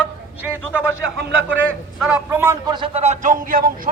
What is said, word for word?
সেই দূতাবাসে হামলা করে তারা প্রমাণ করেছে তারা জঙ্গি এবং